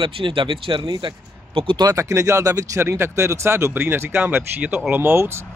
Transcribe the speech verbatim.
lepší než David Černý, tak pokud tohle taky nedělal David Černý, tak to je docela dobrý, neříkám lepší, je to Olomouc.